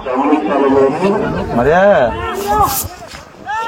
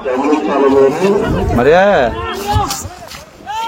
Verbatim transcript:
Maria.